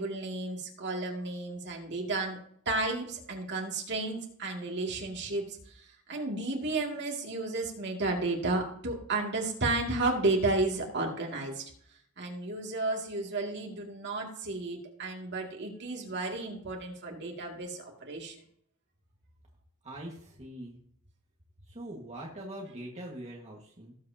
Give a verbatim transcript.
names, column names and data types and constraints and relationships. And D B M S uses metadata to understand how data is organized, and users usually do not see it, and but it is very important for database operation. I see. So, what about data warehousing?